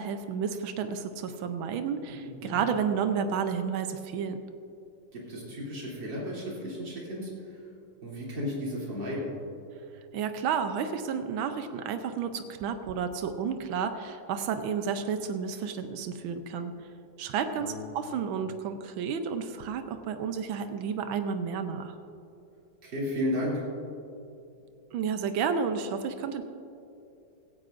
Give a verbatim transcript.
helfen, Missverständnisse zu vermeiden, gerade wenn nonverbale Hinweise fehlen? Gibt es typische Fehler bei schriftlichen Check-ins und wie kann ich diese vermeiden? Ja klar, häufig sind Nachrichten einfach nur zu knapp oder zu unklar, was dann eben sehr schnell zu Missverständnissen führen kann. Schreib ganz offen und konkret und frag auch bei Unsicherheiten lieber einmal mehr nach. Okay, vielen Dank. Ja, sehr gerne und ich hoffe, ich konnte